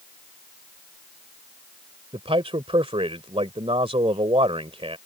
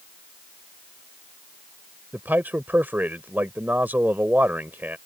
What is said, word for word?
The pipes were perforated like the nozzle of a watering can.